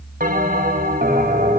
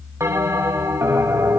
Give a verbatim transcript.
(no speech)